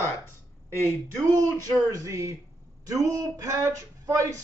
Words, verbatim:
got a dual jersey, dual patch Feist